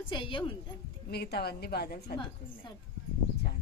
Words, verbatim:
చెయ్య ఉందంతే, మిగతావన్నీ బాధలు సర్దుకున్నాయి.